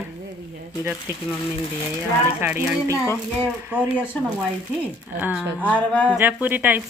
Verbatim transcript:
ज्योति की मम्मी ने दिया ये हमारी साड़ी आंटी को, ये कोरियर से मंगवाई थी। जयपुरी टाइप